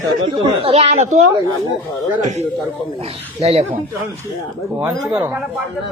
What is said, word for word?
લઈ લે phone phone શું કરો